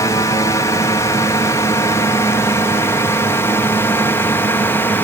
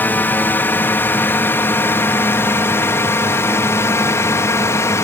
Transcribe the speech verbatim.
(no speech)